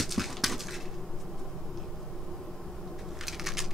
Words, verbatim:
(no speech)